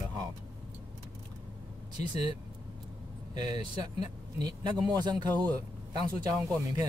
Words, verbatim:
哈，其实，呃，像那你那个陌生客户当初交换过名片。